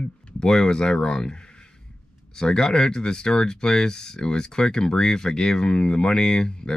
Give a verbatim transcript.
Boy, was I wrong. So I got out to the storage place. It was quick and brief. I gave him the money that